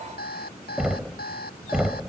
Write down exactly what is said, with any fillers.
(no speech)